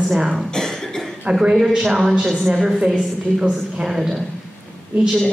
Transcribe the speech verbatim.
Now, a greater challenge has never faced the peoples of Canada. Each and